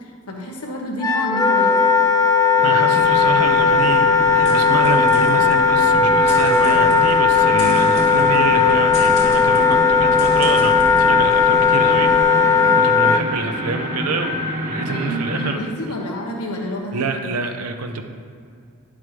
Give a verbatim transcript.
فباحس برضه دي نوع من انا حاسس بصراحة الأغاني بسمعها لما في مزاج، بس مش بحسها هواية عندي. بس الأفلام هي اللي هواية عندي. أنا كنت جت فترة أنا كنت بتفرج على أفلام كتير قوي، كنت بحب الأفلام وكده، ولقيت إن في الآخر. انجليزي ولا عربي ولا لغه لا تانية؟ لا كنت